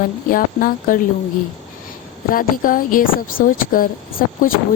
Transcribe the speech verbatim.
या अपना कर लूँगी। राधिका ये सब सोचकर सब कुछ भूल